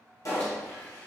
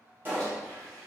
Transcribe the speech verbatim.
(no speech)